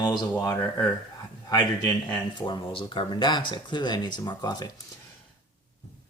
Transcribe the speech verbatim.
moles of water, or hydrogen and four moles of carbon dioxide. Clearly I need some more coffee.